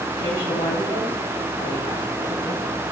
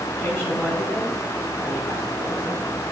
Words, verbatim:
Change the microphone.